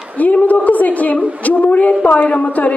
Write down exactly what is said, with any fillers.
yirmi dokuz Ekim Cumhuriyet Bayramı töreni